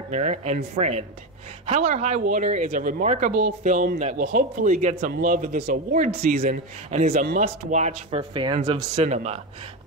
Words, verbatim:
and friend. Hell or High Water is a remarkable film that will hopefully get some love this award season and is a must-watch for fans of cinema.